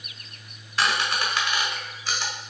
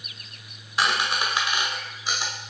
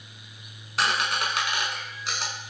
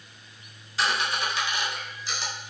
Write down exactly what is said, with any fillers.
(no speech)